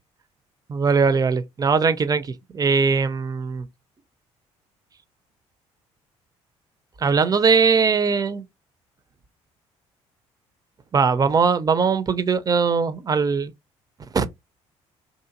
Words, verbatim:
Vale, vale, vale. No, tranqui, tranqui. Em, hablando de... Va, vamos, a- vamos un poquito eh, al,